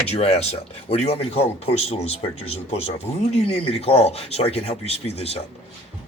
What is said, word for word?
your ass up. Or do you want me to call the postal inspectors and the post office? Who do you need me to call so I can help you speed this up?